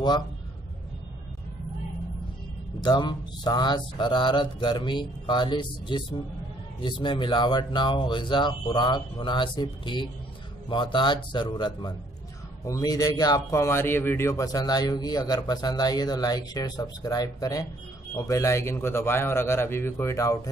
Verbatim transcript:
हुआ। दम, सांस, हरारत, गर्मी, खालिस जिस्म जिसमें मिलावट ना हो, ग़िज़ा, खुराक, मुनासिब, ठीक, मोहताज, ज़रूरतमंद। उम्मीद है कि आपको हमारी ये वीडियो पसंद आई होगी। अगर पसंद आई है तो लाइक शेयर सब्सक्राइब करें और बेल आइकन को दबाएं। और अगर अभी भी कोई डाउट है